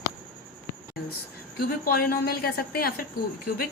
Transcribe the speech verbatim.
cubic polynomial कह सकते हैं या फिर क्यूबिक